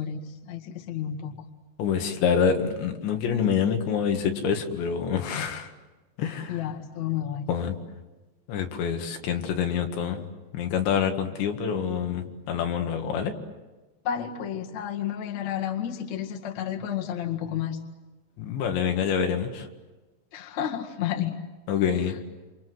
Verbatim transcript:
Ahí sí que se vio un poco. Pues sí, la verdad, n- no quiero ni imaginarme cómo habéis hecho eso, pero Ya, estuvo muy guay. joder, eh, pues qué entretenido todo. Me encanta hablar contigo, pero hablamos luego, ¿vale? Vale, pues nada, yo me voy a ir ahora a la uni. Si quieres, esta tarde podemos hablar un poco más. Vale, venga, ya veremos. Vale. Ok.